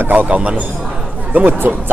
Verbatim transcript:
搞搞慢咯。咁我早